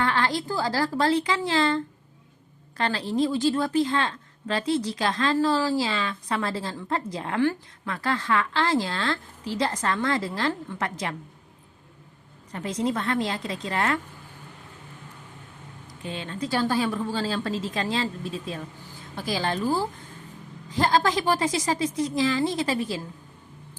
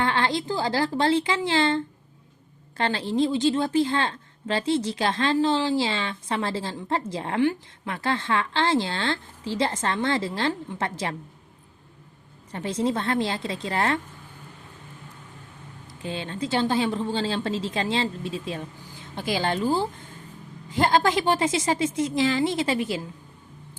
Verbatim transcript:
H A itu adalah kebalikannya. Karena ini uji dua pihak, berarti jika H nol-nya sama dengan empat jam, maka H A-nya tidak sama dengan empat jam. Sampai sini paham ya kira-kira? Oke, nanti contoh yang berhubungan dengan pendidikannya lebih detail. Oke, lalu ya apa hipotesis statistiknya? Ini kita bikin.